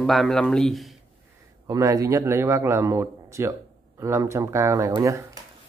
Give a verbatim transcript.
ba mươi lăm ly. Hôm nay duy nhất lấy bác là một triệu năm trăm k này các nhá.